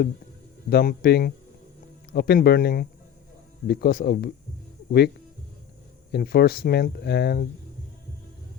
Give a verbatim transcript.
dumping, open burning because of weak enforcement and